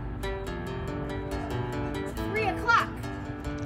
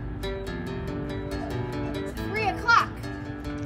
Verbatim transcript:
It's three o'clock.